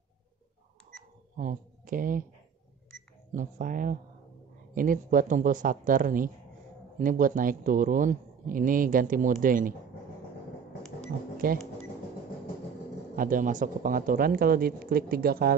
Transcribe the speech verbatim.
Oke, no file. Ini buat tombol shutter nih, ini buat naik turun, ini ganti mode ini. Oke, ada masuk ke pengaturan, kalau diklik tiga kali